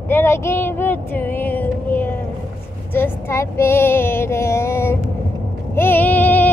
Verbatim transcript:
that I gave it to you. Yes, just type it in. Hey.